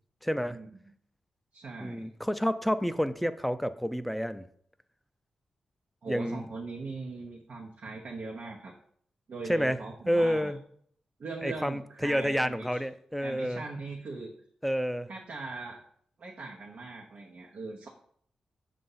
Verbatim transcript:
ใช่ไหมอืมใช่อืมเขาชอบชอบมีคนเทียบเขากับโคบีไบรอันโอ้ยังสองคนนี้มีมีความคล้ายกันเยอะมากครับโดยใช่ไหมโดยเฉพาะผเออมว่าเรื่องเรื่องไอความทะเยอถ่ายทะยานของเขาเนี่ยเออแอมบิชันนี่คือเออแทบจะไม่ต่างกันมากอะไรเงี้ยเออ